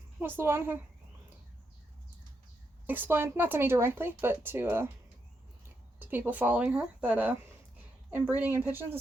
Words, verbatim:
was the one who explained, not to me directly, but to uh, to people following her, that uh, inbreeding in pigeons is